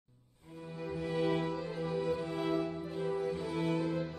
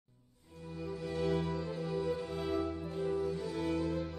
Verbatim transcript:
(no speech)